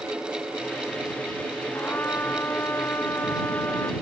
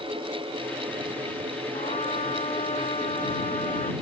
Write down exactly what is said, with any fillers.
(no speech)